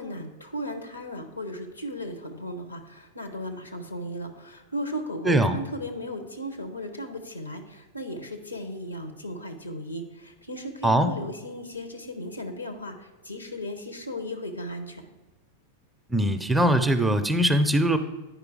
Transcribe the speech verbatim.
难突然瘫软或者是剧烈疼痛的话，那都要马上送医了。如果说狗狗它们对哦，特别没有精神或者站不起来，那也是建议要尽快就医。平时可以多留好。心一些这些明显的变化，及时联系兽医会更安全。你提到的这个精神极度的